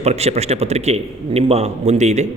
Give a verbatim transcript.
ಪರೀಕ್ಷೆ ಪ್ರಶ್ನೆ ಪತ್ರಿಕೆ ನಿಮ್ಮ ಮುಂದೆ ಇದೆ.